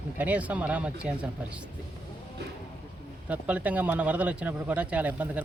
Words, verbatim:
కనీసం మరామతి చేయాల్సిన పరిస్థితి. తత్ఫలితంగా మన వరదలు వచ్చినప్పుడు కూడా చాలా ఇబ్బందికర